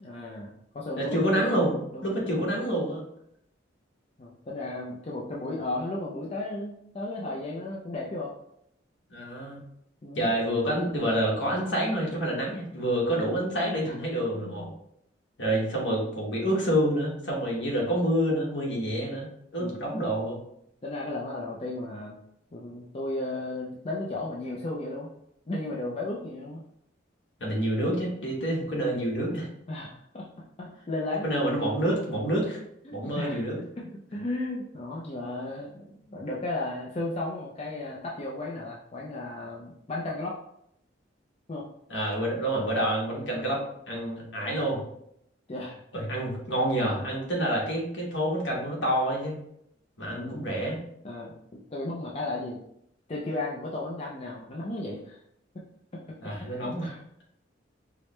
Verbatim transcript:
À, có sương là chưa có nắng luôn, lúc đó chưa có nắng luôn á. Tính ra cái một cái buổi ở lúc mà buổi tới tới cái thời gian nó cũng đẹp chứ bộ. À, trời vừa có vừa là có ánh sáng thôi chứ không phải là nắng, vừa có đủ ánh sáng để nhìn thấy đường rồi một, rồi xong rồi còn bị ướt sương nữa, xong rồi như là có mưa nữa, mưa nhẹ nhẹ nữa, ướt ừ. đóng đồ luôn. Tính ra cái lần đó là đầu tiên mà tôi đến cái chỗ mà nhiều sương vậy luôn, đi mà đường phải ướt vậy luôn. Là nhiều nước chứ, đi tới cái nơi nhiều nước lên lấy cái nơi mà nó mọt nước, mọt nước, mọt mơ nhiều nước. Đó, và được cái là sương xong một cái tấp vô quán nào là quán là bánh canh lóc, đúng không? À đúng rồi, bữa đó bánh canh lóc ăn ải luôn. Yeah. Rồi ăn ngon nhờ, ăn tính là, là cái cái thố bánh canh nó to ấy chứ, mà ăn cũng rẻ. À, tôi mất mà cái là gì? Tôi chưa ăn một cái tô bánh canh nào nó nóng như vậy. À nó nóng.